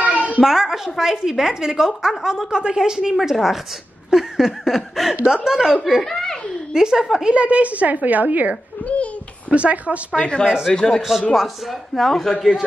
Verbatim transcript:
Maar als je vijftien bent, wil ik ook aan de andere kant dat jij ze niet meer draagt. Dat dan ook weer. Die zijn van Eli, deze zijn van jou. Hier. Niet. We zijn gewoon Spider-Man. Weet je wat ik ga doen? Nou? Ik ga een keertje